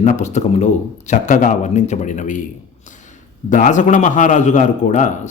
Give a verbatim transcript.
చిన్న పుస్తకములో చక్కగా వర్ణించబడినవి. దాసగుణ మహారాజు గారు కూడా